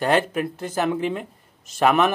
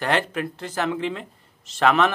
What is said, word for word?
दहेज प्रिंटेड सामग्री में सामान